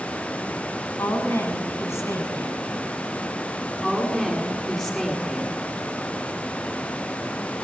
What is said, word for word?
All men be safe. All men be safe.